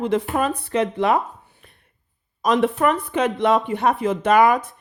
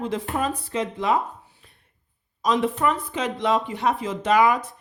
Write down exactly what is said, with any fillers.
with the front skirt block. On the front skirt block, you have your dart,